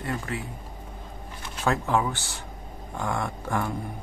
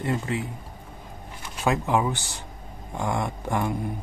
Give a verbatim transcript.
every five hours at ang